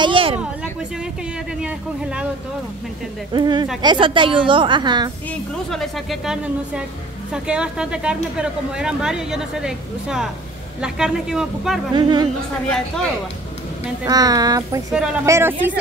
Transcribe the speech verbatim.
Ayer. No, la cuestión es que yo ya tenía descongelado todo, ¿me entiendes? Uh-huh. Eso te carne. Ayudó, ajá. Sí, incluso le saqué carne, no sé, saqué bastante carne, pero como eran varios, yo no sé de, o sea, las carnes que iba a ocupar, uh-huh. no, no sabía de todo, ¿me entiendes? Ah, pues sí. Pero, la pero sí se